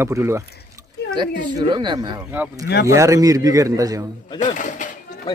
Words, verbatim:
Apa dulu ah? Saya disuruh nggak mau. Biar mir biar entah siapa.